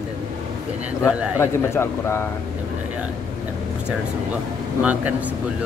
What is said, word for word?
Rajin baca Al-Quran. Ya, baca Rasulullah. Makan sebelum